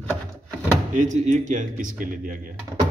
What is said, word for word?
ये ये क्या किसके लिए दिया गया है?